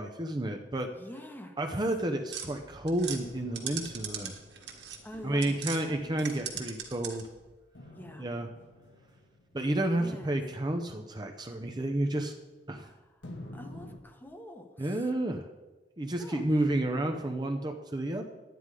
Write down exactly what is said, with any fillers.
isn't it? But yeah. I've heard that it's quite cold in, in the winter though. Oh, I mean, it can it can get pretty cold. Yeah. Yeah. But you don't have yeah. to pay council tax or anything. You just. Oh, of course. Yeah. You just keep moving around from one dock to the other.